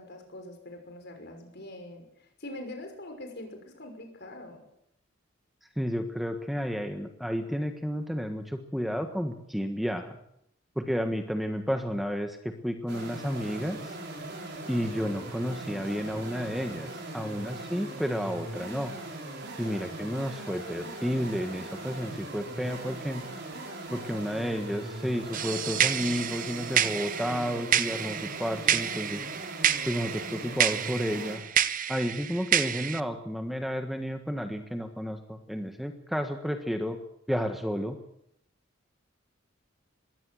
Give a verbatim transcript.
tantas cosas, pero conocerlas bien. Si me entiendes, como que siento que es complicado. Sí, yo creo que ahí, ahí, ahí tiene que uno tener mucho cuidado con quién viaja, porque a mí también me pasó una vez que fui con unas amigas y yo no conocía bien a una de ellas, a una sí, pero a otra no. Y mira que nos fue terrible, en esa ocasión sí fue feo porque, porque una de ellas se hizo por otros amigos y nos dejó botados y armó su parche, entonces pues nosotros preocupados por ella. Ahí sí como que dicen, no, qué mamera haber venido con alguien que no conozco. En ese caso prefiero viajar solo.